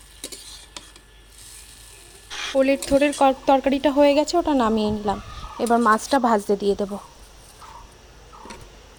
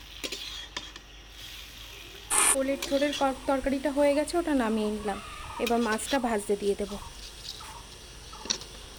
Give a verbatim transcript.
ওলের থোড়ের তরকারিটা হয়ে গেছে, ওটা নামিয়ে নিলাম। এবার মাছটা ভাজতে দিয়ে দেব।